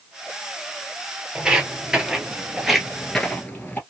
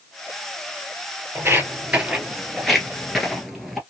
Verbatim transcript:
(no speech)